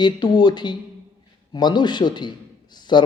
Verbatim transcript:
કેતુઓથી, મનુષ્યોથી સર્વ